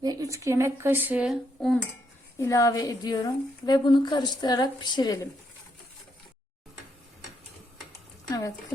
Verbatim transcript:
ve üç yemek kaşığı un ilave ediyorum ve bunu karıştırarak pişirelim. Evet.